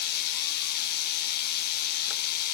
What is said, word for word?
(no speech)